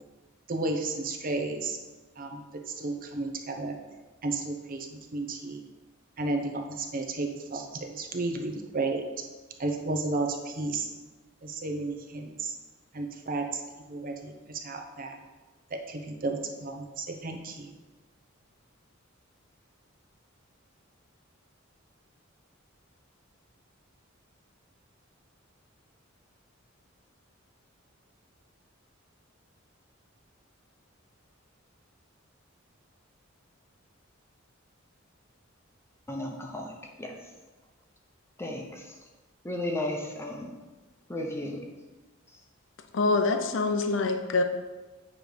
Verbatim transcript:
the waifs and strays, um, but still coming together and still creating community and ending up the smear tablecloth. So it's really, really great. And if it was a larger piece, there's so many hints and threads that you've already put out there that could be built upon. So thank you. Non-alcoholic, yes. Thanks. Really nice um, review. Oh, that sounds like uh,